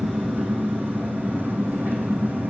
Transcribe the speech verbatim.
(no speech)